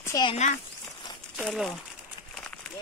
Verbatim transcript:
अच्छे है ना। चलो